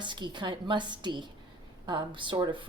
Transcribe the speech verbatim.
musky, kind, musty um, sort of